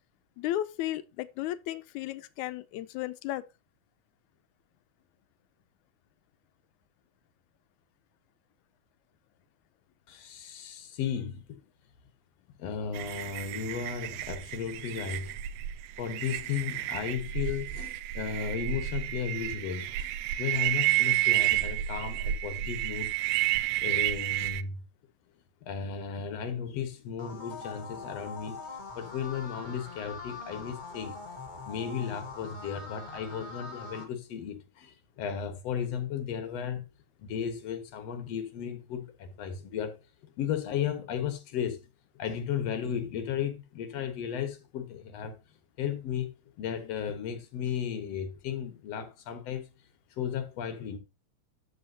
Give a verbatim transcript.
Do you feel like do you think feelings can influence luck? See, uh, you are absolutely right. For this thing, I feel uh, emotion play a huge role. When I'm in a plan, a calm and positive mood, um, and I notice more good chances around me. But when my mind is chaotic, I may think maybe luck was there, but I was not able to see it. Uh, for example, there were days when someone gives me good advice because because I am I was stressed. I did not value it. Later, it later I realized could have helped me. That uh, makes me think luck sometimes shows up quietly